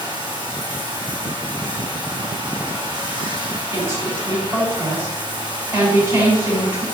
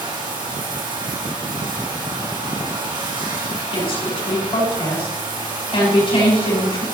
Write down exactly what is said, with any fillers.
which we protest, and be changed in